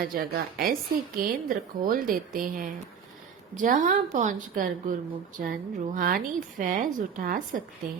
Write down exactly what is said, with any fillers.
जगह ऐसे केंद्र खोल देते हैं जहां पहुंचकर गुरमुख जन रूहानी फैज उठा सकते हैं।